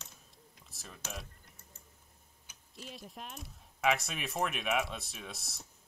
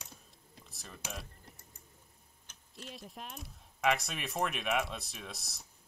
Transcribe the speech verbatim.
Let's see what that... Actually, before we do that, let's do this.